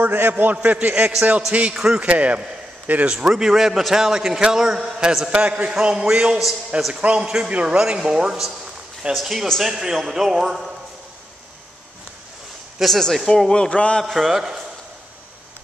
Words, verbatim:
Ford F one fifty X L T crew cab. It is ruby red metallic in color, has the factory chrome wheels, has the chrome tubular running boards, has keyless entry on the door. This is a four-wheel drive truck.